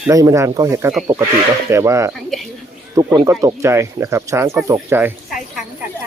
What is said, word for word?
ได้มานานก็เหตุการณ์ก็ปกตินะแต่ว่าทุกคนก็ตกใจนะครับช้างก็ตกใจ